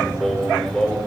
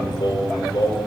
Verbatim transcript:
(no speech)